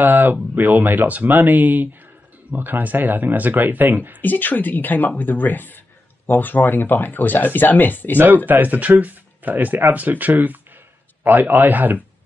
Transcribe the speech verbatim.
Uh, we all made lots of money. What can I say? I think that's a great thing. Is it true that you came up with the riff whilst riding a bike? Or is that, is that a myth? Is no, that, that is the truth. That is the absolute truth. I, I had a